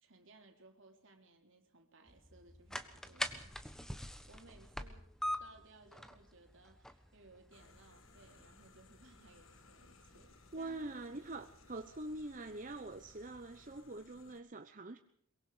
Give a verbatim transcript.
沉淀了之后，下面那层白色的就是我每次倒掉就会觉得又有点浪费，然后就会把它给存起来。哇，你好好聪明啊！你让我学到了生活中的小常识。